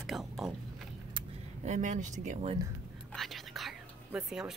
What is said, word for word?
Let's go. Oh, and I managed to get one under the cart. Let's see how much